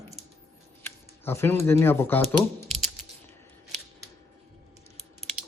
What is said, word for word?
Αφήνουμε την ταινία από κάτω.